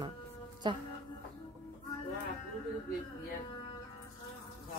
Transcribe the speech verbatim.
자.